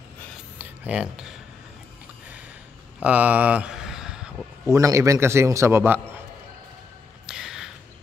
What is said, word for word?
Ayan. Uh, unang event kasi yung sa baba.